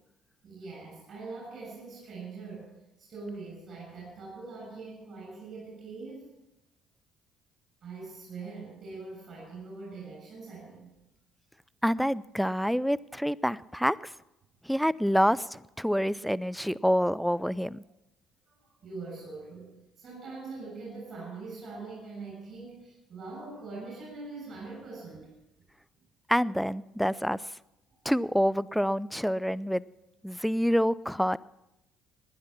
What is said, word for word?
Yes, I love guessing stranger stories like that couple arguing quietly at the cave. I swear they were fighting over directions, I think. And that guy with three backpacks? He had lost tourist energy all over him. You are so true. Sometimes I look at the families traveling and I think, wow, coordination level is one hundred percent. And then there's us, two overgrown children with zero caught.